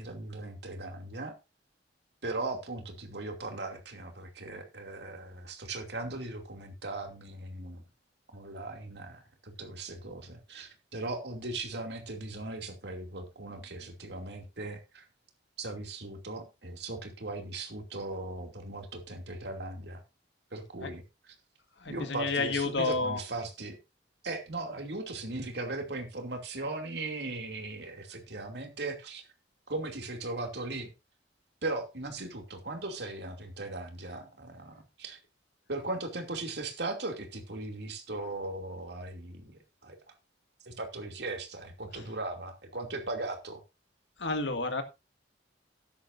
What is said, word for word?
la vivere in Thailandia, però appunto ti voglio parlare prima perché eh, sto cercando di documentarmi online, eh, tutte queste cose, però ho decisamente bisogno di sapere di qualcuno che effettivamente ci ha vissuto e so che tu hai vissuto per molto tempo in Thailandia, per Hai, cui hai io bisogno di partirei subito con il aiuto? farti... Eh, no, aiuto significa avere poi informazioni effettivamente come ti sei trovato lì. Però, innanzitutto, quando sei andato in Thailandia, eh, per quanto tempo ci sei stato e che tipo di visto hai, hai- hai fatto richiesta e quanto durava e quanto hai pagato? Allora,